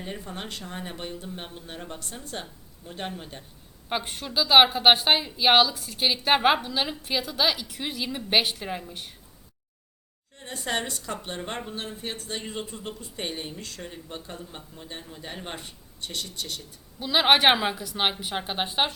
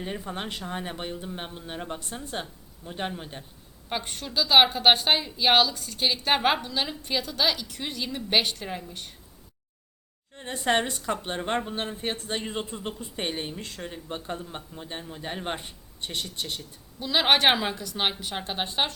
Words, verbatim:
falan şahane. Bayıldım ben bunlara. Baksanıza. Model model. Bak şurada da arkadaşlar yağlık sirkelikler var. Bunların fiyatı da iki yüz yirmi beş liraymış. Şöyle servis kapları var. Bunların fiyatı da yüz otuz dokuz T L'ymiş. Şöyle bir bakalım, bak model model var. Çeşit çeşit. Bunlar Acar markasına aitmiş arkadaşlar.